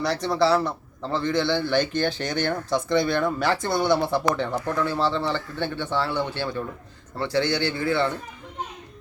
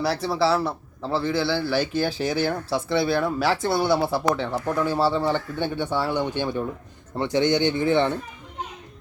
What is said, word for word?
Maximum കാണണം. നമ്മളെ video എല്ലാം ലൈക്ക് ചെയ്യുക, ഷെയർ ചെയ്യണം, സബ്സ്ക്രൈബ് ചെയ്യണം. മാക്സിമം നിങ്ങൾ നമ്മളെ സപ്പോർട്ട് ചെയ്യണം. സപ്പോർട്ട് ആണെങ്കിൽ മാത്രമേ നല്ല കിട്ടുന്ന കിട്ടുന്ന സാധനങ്ങൾ നമുക്ക് ചെയ്യാൻ പറ്റുള്ളൂ. നമ്മൾ ചെറിയ ചെറിയ വീഡിയോകളാണ്.